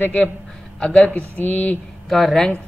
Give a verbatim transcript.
कि अगर किसी का रैंक